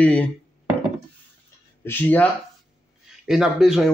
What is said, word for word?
J A et n'a besoin